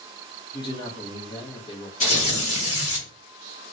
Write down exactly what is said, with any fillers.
You do not believe, then, that they will fight?